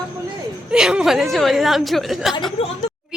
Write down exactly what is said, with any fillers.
বলে চললাম চললাম